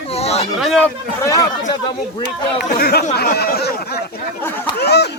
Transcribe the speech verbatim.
Rayap! Rayap! Kasi mo break up!